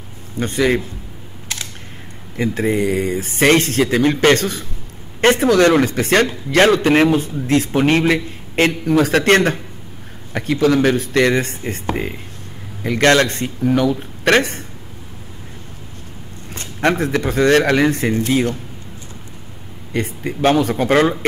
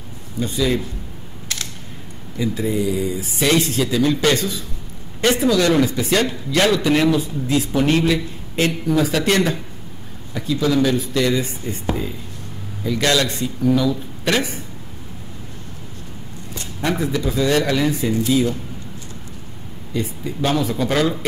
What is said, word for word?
no sé, entre seis y siete mil pesos. Este modelo en especial ya lo tenemos disponible en nuestra tienda. Aquí pueden ver ustedes este el Galaxy Note tres. Antes de proceder al encendido, este, vamos a comprarlo.